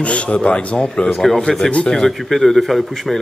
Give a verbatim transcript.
Euh, par exemple. Parce que en fait, c'est vous qui vous occupez de, de faire le push mail.